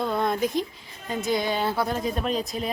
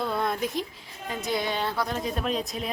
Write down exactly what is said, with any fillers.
দেখি যে কতটা যেতে পারি ছেলে